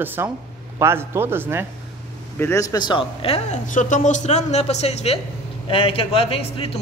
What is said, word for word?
São quase todas, né? Beleza, pessoal? É, só tô mostrando, né, pra vocês verem é, que agora vem escrito